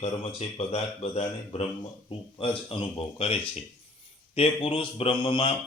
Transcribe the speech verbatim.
કર્મ છે, પદાર્થ બધાને બ્રહ્મ રૂપ જ અનુભવ કરે છે. તે પુરુષ બ્રહ્મમાં